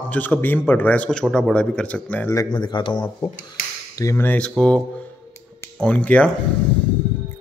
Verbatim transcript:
जो इसका बीम पड़ रहा है इसको छोटा बड़ा भी कर सकते हैं। लेग में दिखाता हूँ आपको। तो ये मैंने इसको ऑन किया